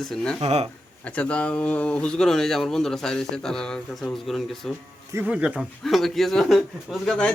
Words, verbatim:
না আচ্ছা তা হুজগরণ এই যে আমার বন্ধুরা চাই রয়েছে তার কাছে হুজগরণ কিছু কি ফুল গেতাম কি হুজগা